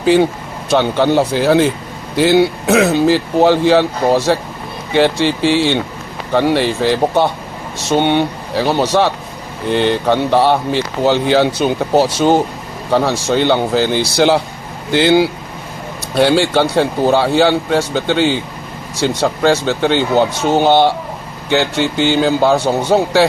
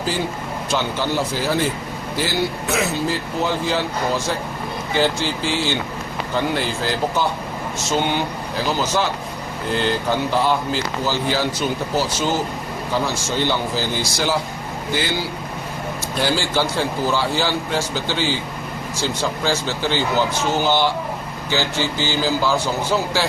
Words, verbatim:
pin tran kan la ve ani tin mit pual hian project K T P in kan nei ve boka sum engemaw zat e kan da mit pual hian chung te po chu kan han soi lang ve ni sela tin he mit kan thlen tura hian presbytery simsak presbytery huat chunga K T P member zong zong te